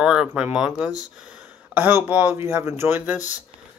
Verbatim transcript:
of my mangas. I hope all of you have enjoyed this.